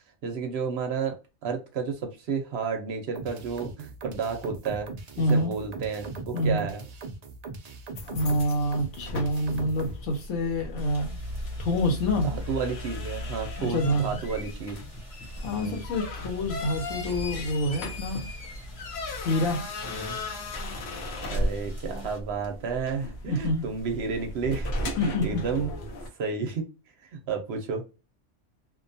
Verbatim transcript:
जैसे कि जो हमारा अर्थ का जो सबसे हार्ड नेचर का जो पदार्थ होता है जिसे हम हम्म बोलते हैं वो क्या है? हाँ, अच्छा मतलब सबसे अ, ठोस ना। धातु वाली चीज है, हाँ अच्छा ठोस धा धातु वाली चीज। हाँ हम्म सबसे ठोस धातु तो वो है अपना हीरा। हम्म। अरे क्या बात है, तुम भी हीरे निकले एकदम सही। अब पूछो।